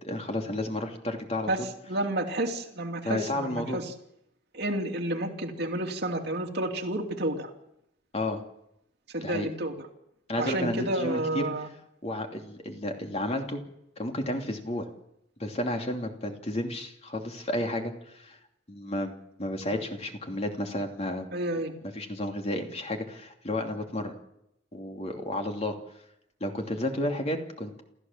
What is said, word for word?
آآ خلاص أنا لازم أروح للtarget ده على طول؟ بس لمّا تحس لمّا تحس فصعب لمّا الموضوع. تحس إن اللي ممكن تعمله في سَنة تعمله في تلات شهور بتوجع. آه، ده صدّقني حقيقي. بتوجع، أنا عايز أقول لك عشان أنا كده نزلت gym كتير وع ال ال اللي عملته كان ممكن يتعمل في أسبوع، بس أنا عشان ما بالتزمش خالص في أي حاجة، ما ما باساعدش، ما فيش مكملات مثلًا، ما أيوه، أيوه. ما فيش نظام غذائي، ما فيش حاجة، اللي هو أنا باتمرّن و وعلى الله. لو كنت التزمت بباقي الحاجات كنت